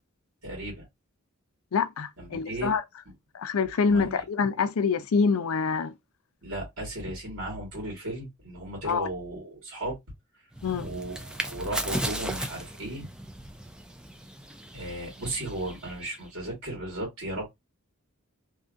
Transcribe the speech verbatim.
تقريبًا. لأ، أمّال اللي ظهر إيه؟ في آخر الفيلم أمّال تقريبًا آسر ياسين و لأ، آسر ياسين معاهم طول الفيلم، إن هُم آه. طلعوا صحاب إمم. و وراحوا جوّه مش عارف إيه. آآ بُصّي، هو أنا مش متذكّر بالضبط يا رب